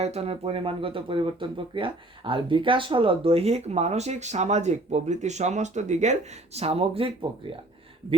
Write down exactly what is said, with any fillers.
আয়তনের পরিমাণগত পরিবর্তন প্রক্রিয়া। আর বিকাশ হলো দৈহিক, মানসিক, সামাজিক প্রভৃতি সমস্ত দিকের সামগ্রিক প্রক্রিয়া।